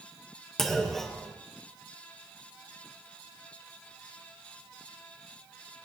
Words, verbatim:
(no speech)